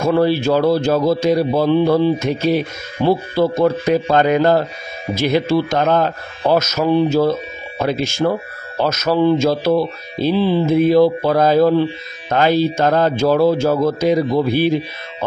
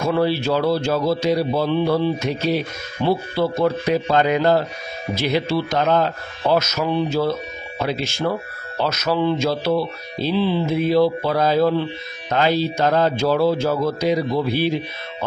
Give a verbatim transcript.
কখনোই জড় জগতের বন্ধন থেকে মুক্ত করতে পারে না, যেহেতু তারা অসংয হরে কৃষ্ণ অসংযত ইন্দ্রিয় পরায়ণ, তাই তারা জড় জগতের গভীর